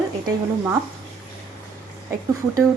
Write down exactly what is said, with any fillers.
এটাই হলো মাপ। একটু ফুটে